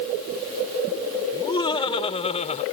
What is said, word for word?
Whoa.